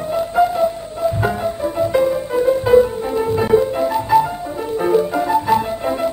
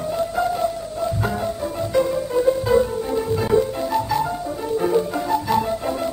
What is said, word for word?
(no speech)